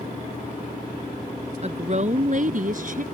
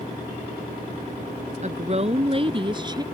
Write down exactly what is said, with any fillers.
A grown lady is chipping.